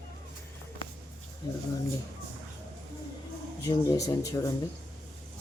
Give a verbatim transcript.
ఇదిగోండి జూమ్ చేసాను చూడండి.